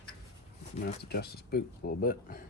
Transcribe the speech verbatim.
I'm gonna have to adjust this boot a little bit.